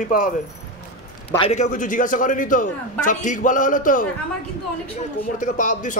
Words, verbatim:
হবে বাইরে কেউ কিছু জিজ্ঞাসা করেনি তো? সব ঠিক বলা হলো তো? আমার কিন্তু অনেক সমস্যা, কোমর থেকে পা অবধি